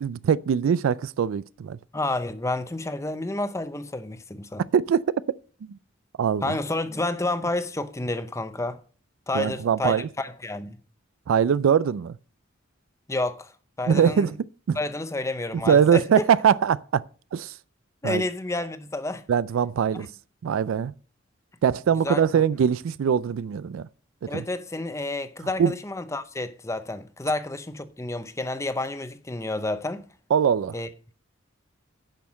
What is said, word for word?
Tek bildiğin şarkısı da o büyük ihtimal. Hayır, ben tüm şarkılarını bilmem, sadece bunu söylemek istedim sana. Kanka Allah. sonra Twenty One Pilots'ı çok dinlerim kanka. Tyler, Twenty One Tyler Pilots. Kalp yani. Tyler Durden mı? Yok. Tyler'ın soyadını söylemiyorum Söyle. maalesef. Öyle Hayır. isim gelmedi sana. Twenty One Pilots. Vay be. Gerçekten bu kadar Güzel senin kanka. gelişmiş biri olduğunu bilmiyordum ya. Evet Beto. evet, senin e, kız Bu arkadaşım bana tavsiye etti zaten. Kız arkadaşın çok dinliyormuş. Genelde yabancı müzik dinliyor zaten. Allah Allah. E,